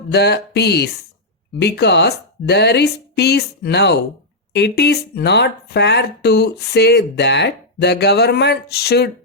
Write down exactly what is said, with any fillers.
the peace. Because there is peace now, it is not fair to say that the government should